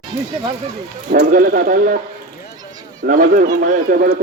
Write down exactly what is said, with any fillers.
মন গেলে কাটাল নামাজের সময় একেবারে